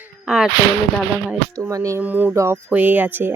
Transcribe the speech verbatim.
আর তোমাদের দাদা ভাইয়ের তো মানে মুড অফ হয়ে আছে।